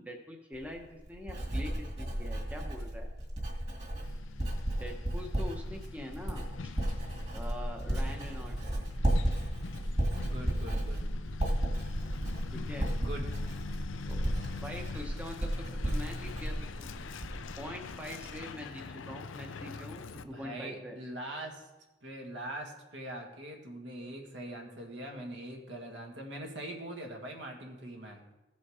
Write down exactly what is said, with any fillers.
Deadpool खेला है किसने या प्ले किसने किया है? क्या बोल रहा है? डेडपूल तो उसने किया है ना, Ryan Reynolds. Good good good ठीक है, गुड भाई। तो इसका मतलब तो, तो मैं जीत गया, पॉइंट फाइव पे मैं जीत चुका हूँ, मैं जीत गया हूँ टू पॉइंट फाइव पे। लास्ट पे लास्ट पे आके तूने एक सही आंसर दिया, मैंने एक गलत आंसर। मैंने सही बोल दिया था भाई, मार्टिन फ्रीमैन।